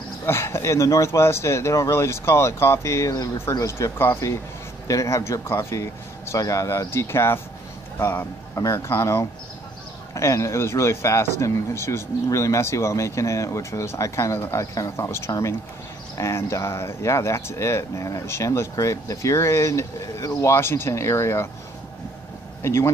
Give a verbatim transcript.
in the Northwest, they don't really just call it coffee. They refer to it as drip coffee. They didn't have drip coffee, so I got a decaf um, Americano, and it was really fast, and she was really messy while making it, which was I kind of I kind of thought was charming. And uh, yeah, that's it, man. Chandler's great. If you're in the Washington area and you want